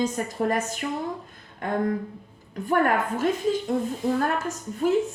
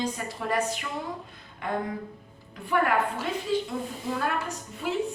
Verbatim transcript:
cette relation. Euh, voilà, vous réfléchissez, on, on a l'impression, oui,